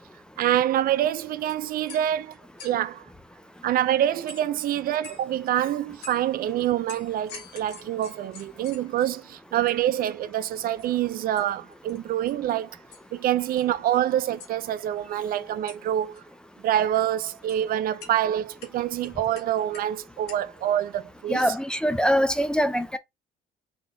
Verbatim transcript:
And nowadays we can see that, yeah, and nowadays we can see that we can't find any woman like lacking of everything, because nowadays eh, the society is uh, improving. Like we can see in all the sectors as a woman, like a metro drivers, even a pilot, we can see all the women over all the Yeah, fields. we should uh, change our mentality.